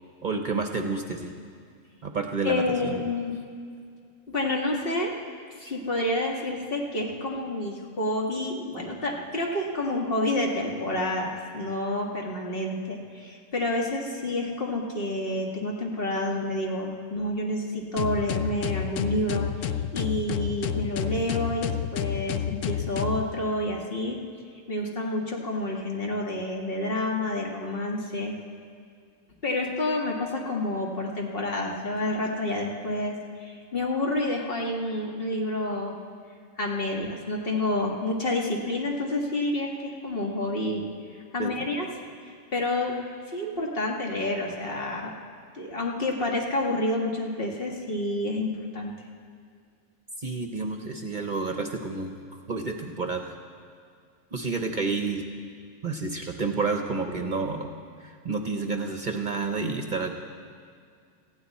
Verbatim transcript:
o el que más te guste, sí, aparte de la natación? Eh, bueno, no sé si podría decirse que es como mi hobby, bueno, tal- creo que es como un hobby de temporadas, no permanente, pero a veces sí es como que tengo temporadas donde digo, no, yo necesito leerme algún libro y me lo leo y después empiezo otro y así. Me gusta mucho como el género de, de drama, de romance. Pero esto me pasa como por temporadas. Luego al rato ya después me aburro y dejo ahí un, un libro a medias. No tengo mucha disciplina, entonces sí diría que es como un hobby a medias. Pero sí es importante leer, o sea, aunque parezca aburrido muchas veces, sí es importante. Sí, digamos, ese ya lo agarraste como un hobby de temporada. Pues fíjate que ahí, por así decirlo, temporadas como que no, no tienes ganas de hacer nada y estar